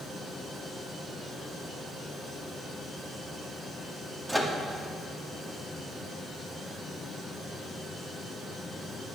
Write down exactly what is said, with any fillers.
(no speech)